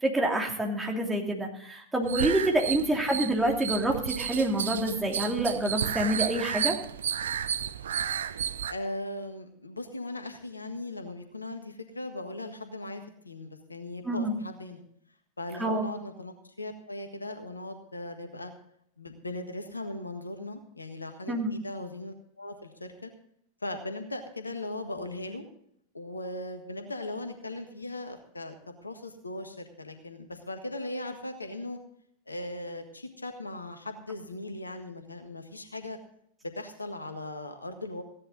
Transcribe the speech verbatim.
فكرة أحسن حاجة زي كده. طب قولي لي كده أنتِ لحد دلوقتي جرّبتِ تحلّي الموضوع ده إزاي؟ هل جرّبتِ تعملي أي حاجة؟ آآ بُصّي، هو أنا آخري يعني لمّا بيكون عندي فكرة باقولها لحد معايا في الteam بس يعني هي بتُقف اهم. لحد هنا، بعد كده آه. بنقعد نتناقش فيها شوية كده ونقعد نبقى ب بندرسها من منظورنا، يعني لو حاجة اهم. جديدة عاوزين نحطها في الشركة، فبنبدأ كده اللي هو باقولها له، وبنبدأ اللي هو نتكلم فيها ك كprocess جوّه الشركة، لكن بس بعد كده اللي هي عارفة كإنه آآ chit chat مع حد زميل يعني ما ك ما فيش حاجة بتحصل على أرض الواقع.